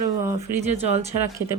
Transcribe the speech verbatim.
ফ্রিজে জল ছাড়া খেতে